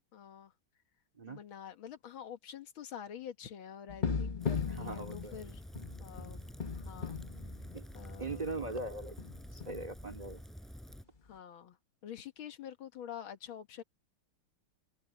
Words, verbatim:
हाँ, है ना। मना मतलब हाँ, ऑप्शंस तो सारे ही अच्छे हैं, और आई थिंक गर्मी हाँ है वो तो तो है। फिर आ, हाँ इन तीनों में मजा आएगा, लाइक सही रहेगा, फन रहेगा। हाँ, ऋषिकेश मेरे को थोड़ा अच्छा ऑप्शन